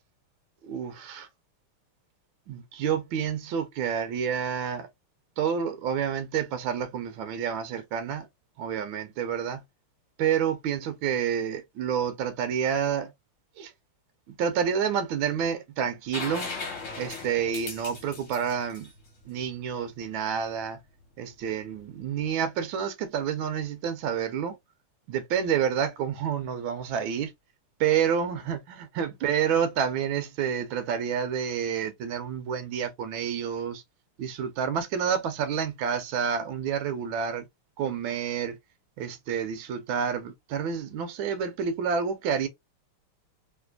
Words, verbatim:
Uf, yo pienso que haría todo, obviamente pasarla con mi familia más cercana, obviamente, ¿verdad? Pero pienso que lo trataría, trataría de mantenerme tranquilo, este, y no preocupar a niños ni nada, este, ni a personas que tal vez no necesitan saberlo. Depende, ¿verdad? Cómo nos vamos a ir, pero, pero también, este, trataría de tener un buen día con ellos, disfrutar, más que nada pasarla en casa, un día regular, comer, este, disfrutar, tal vez, no sé, ver película, algo que haría.